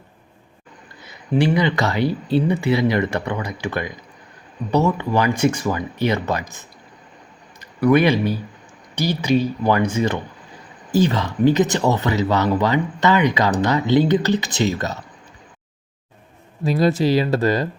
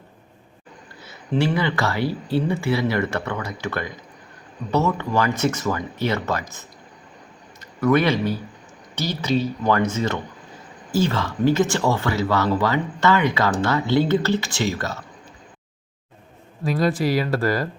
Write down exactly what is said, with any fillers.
നിങ്ങൾക്കായി ഇന്ന് തിരഞ്ഞെടുത്ത പ്രോഡക്റ്റുകൾ: boat one six one earbuds, Realme T three one zero. ഇവ മികച്ച ഓഫറിൽ വാങ്ങുവാൻ താഴെ കാണുന്ന ലിങ്ക് ക്ലിക്ക് ചെയ്യുക. നിങ്ങൾ ചെയ്യേണ്ടത്